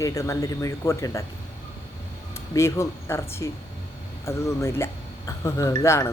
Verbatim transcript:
ആയിട്ട് നല്ലൊരു മെഴുക്കുവരട്ടി ഉണ്ടാക്കി. ബീഫും ഇറച്ചി അതൊന്നുമില്ല. ഇതാണ്